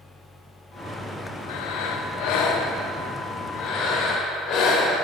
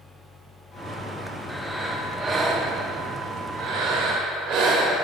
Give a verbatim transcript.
(no speech)